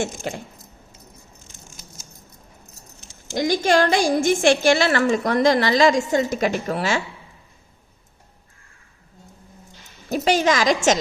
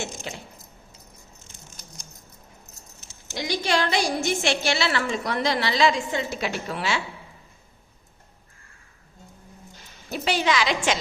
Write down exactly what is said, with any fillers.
சேர்த்துக்கிறேன். நெல்லிக்காயோட இஞ்சி சேர்க்கையில நம்மளுக்கு வந்து நல்ல ரிசல்ட் கிடைக்குங்க. இப்போ இதை அரைச்சிடலாம்.